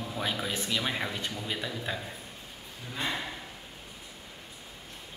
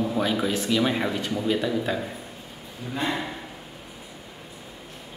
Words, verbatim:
ពួកanh có ý nghĩa mấy hào thì chỉ một việc tới người ta